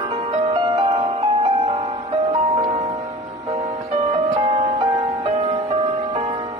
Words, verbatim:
(no speech)